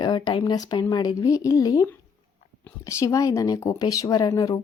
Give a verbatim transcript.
ಟೈಮ್ನ ಸ್ಪೆಂಡ್ ಮಾಡಿದ್ವಿ. ಇಲ್ಲಿ ಶಿವ ಇದ್ದಾನೆ, ಕೋಪೇಶ್ವರನ ರೂಪ